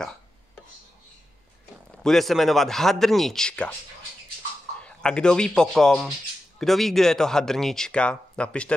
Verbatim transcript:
Bude se jmenovat Hadrnička. A kdo ví po kom? Kdo ví, kdo je to Hadrnička? Napište